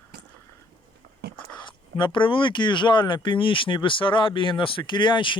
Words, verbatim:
На превеликий жаль, на Північній Бессарабії, на Сокирянщині